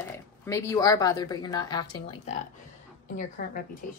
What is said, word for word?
Maybe you are bothered, but you're not acting like that in your current reputation.